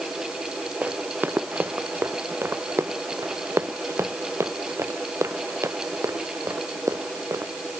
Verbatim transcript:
(no speech)